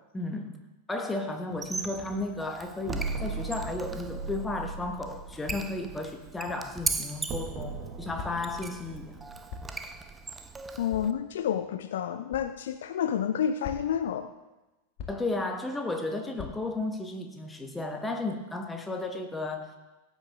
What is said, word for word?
嗯，而且好像我听说他们那个还可以在学校还有那种对话的窗口，学生可以和学家长进行沟通，就像发信息一样。哦，那这个我不知道。那其实他们可能可以发 email。呃，对呀，就是我觉得这种沟通其实已经实现了，但是你刚才说的这个